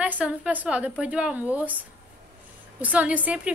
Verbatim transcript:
Começando, pessoal, depois do almoço, o soninho sempre